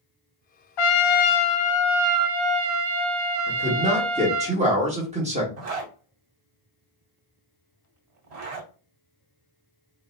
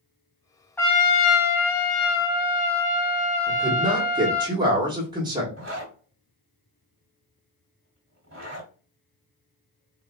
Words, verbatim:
I could not get two hours of consecutive.